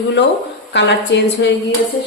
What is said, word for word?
এগুলো colour change হয়ে গিয়েছে।